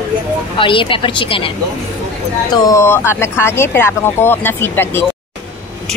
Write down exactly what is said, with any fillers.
और ये pepper chicken है। तो अब मैं खा के फिर आप लोगों को अपना फीडबैक देती हूँ।